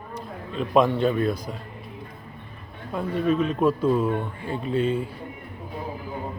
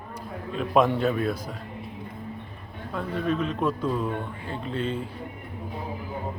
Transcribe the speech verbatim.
পাঞ্জাবি আছে, পাঞ্জাবিগুলি কত, এগুলি